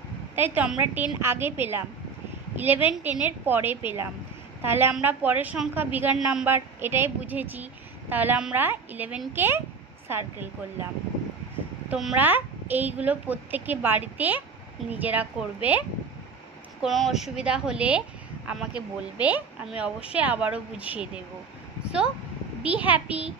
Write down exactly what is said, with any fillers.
তাই তো আমরা টেন আগে পেলাম, ইলেভেন টেনের পরে পেলাম। তাহলে আমরা পরের সংখ্যা বিগার নাম্বার এটাই বুঝেছি। তাহলে আমরা ইলেভেনকে সার্কেল করলাম। তোমরা এইগুলো প্রত্যেকে বাড়িতে নিজেরা করবে। কোনো অসুবিধা হলে আমাকে বলবে, আমি অবশ্যই আবারও বুঝিয়ে দেব। So be happy.